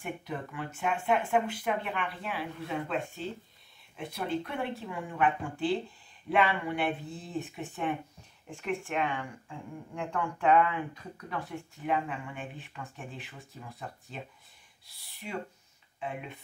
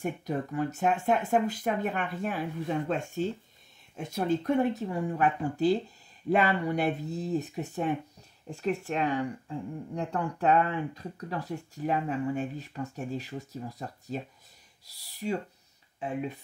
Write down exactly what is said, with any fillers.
cette, euh, comment ça, ça, ça vous servira à rien de vous angoisser euh, sur les conneries qu'ils vont nous raconter. Là, à mon avis, est-ce que c'est un, est-ce que c'est un, un, un attentat, un truc dans ce style-là? Mais à mon avis, je pense qu'il y a des choses qui vont sortir sur euh, le